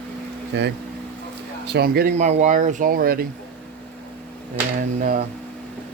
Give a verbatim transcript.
Okay, so I'm getting my wires all ready, and uh,